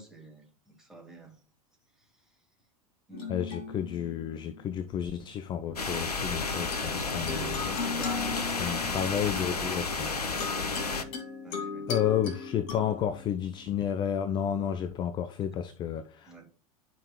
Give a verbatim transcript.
C'est extraordinaire. Ouais, j'ai que du, j'ai que du positif en retour aussi, donc ouais, c'est en train de, c'est un travail de, de- Ouais, tu m'étonnes. Euh, j'ai pas encore fait d'itinéraire, non, non, j'ai pas encore fait parce que Ouais.